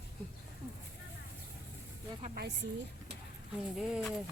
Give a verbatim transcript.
เดี๋ยวทำใบสีนี่เด้อ